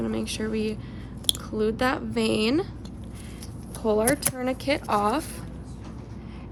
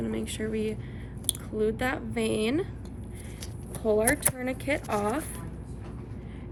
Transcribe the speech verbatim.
I'm gonna make sure we occlude that vein, pull our tourniquet off,